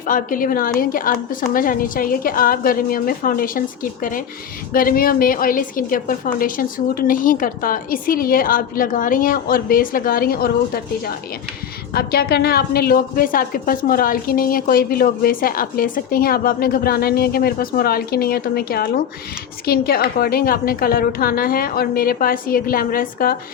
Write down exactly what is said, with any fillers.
आपके लिए बना रही हूँ कि आपको समझ आनी चाहिए कि आप गर्मियों में फ़ाउंडेशन स्किप करें। गर्मियों में ऑयली स्किन के ऊपर फ़ाउंडेशन सूट नहीं करता, इसीलिए आप लगा रही हैं और बेस लगा रही हैं और वो उतरती जा रही है। अब क्या करना है, आपने लॉक बेस, आपके पास मोराल की नहीं है, कोई भी लॉक बेस है आप ले सकती हैं। अब आपने घबराना नहीं है कि मेरे पास मोराल की नहीं है तो मैं क्या लूँ। स्किन के अकॉर्डिंग आपने कलर उठाना है और मेरे पास ये ग्लैमरस का